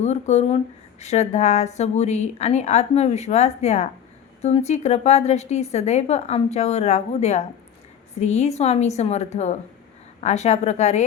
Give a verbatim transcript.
दूर करून श्रद्धा, सबुरी आणि आत्मविश्वास द्या. तुमची कृपादृष्टी सदैव आमच्यावर राहू द्या. श्री स्वामी समर्थ. अशा प्रकारे